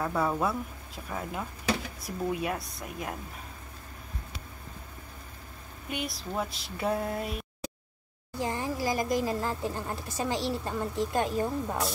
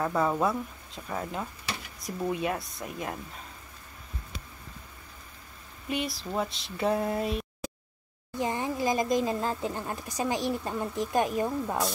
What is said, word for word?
bawang, tsaka ano, sibuyas. Ayan. Please watch, guys. Ayan, ilalagay na natin ang ating, kasi mainit na mantika yung bawang.